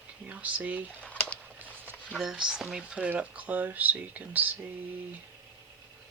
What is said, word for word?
Can y'all see this? Let me put it up close so you can see